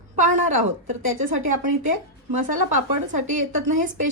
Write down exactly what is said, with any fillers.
पाहणार आहोत. तर त्याच्यासाठी आपण इथे मसाला पापडसाठी येतात ना हे स्पेशल